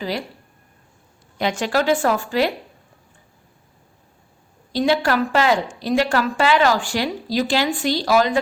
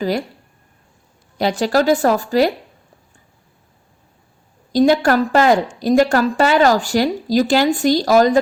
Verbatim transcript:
Yeah, check out the software. In the compare, in the compare option, you can see all the